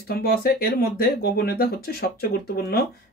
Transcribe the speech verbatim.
স্তম্ভ আছে, এর মধ্যে গোপনীয়তা হচ্ছে সবচেয়ে গুরুত্বপূর্ণ